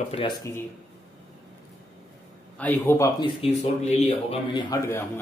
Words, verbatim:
प्रयास कीजिए। I hope आपने स्क्रीनशॉट ले लिया होगा। मैंने हट गया हूँ।